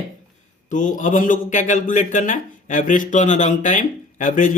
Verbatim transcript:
तो अब हम लोग को क्या कैलकुलेट करना है, average turn around time, average